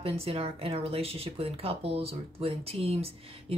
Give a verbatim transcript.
happens in our in our relationship within couples or within teams, you